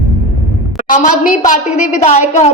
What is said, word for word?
Aam Aadmi party ਦੇ ਵਿਧਾਇਕ